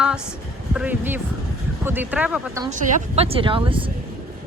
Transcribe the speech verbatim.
Нас привів куди треба, тому що я потерялась.